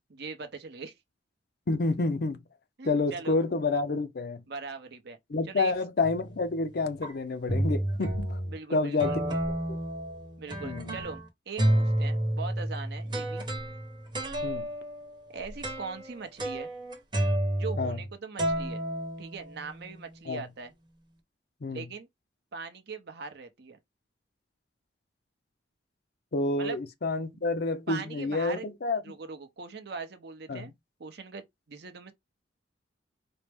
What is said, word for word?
ये पता चल गई। चलो चलो, स्कोर तो बराबरी पे है। बराबरी पे है। लगता चलो है एक, अब टाइमर सेट करके आंसर देने पड़ेंगे। बिल्कुल तब बिल्कुल। जाके। बिल्कुल हम्म। चलो, एक पूछते हैं, बहुत आसान है ये भी। हम्म। ऐसी कौन सी मछली है जो होने हाँ। को तो मछली है, ठीक है, नाम में भी मछली हाँ। आता है, हम्म। लेकिन पानी के बाहर रहती है। तो मतलब इसका आंसर फिश पानी के ये हो बाहर। सकता है। रुको रुको, क्वेश्चन दोबारा से बोल देते हैं। हाँ। क्वेश्चन का, जिससे तुम्हें